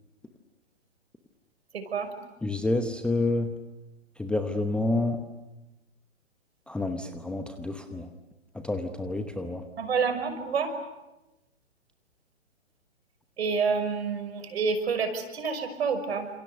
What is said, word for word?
C'est quoi? Uzès, euh, hébergement. Ah non, mais c'est vraiment un truc de fou, hein. Attends, je vais t'envoyer, tu vas voir. Envoie-la-moi pour voir. Et euh, et il faut la piscine à chaque fois ou pas?